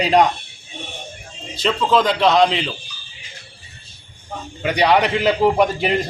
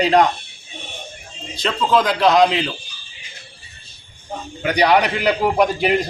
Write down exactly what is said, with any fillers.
అయినా చెప్పుకోదగ్గ హామీలు ప్రతి ఆడపిల్లకు పద్దెనిమిది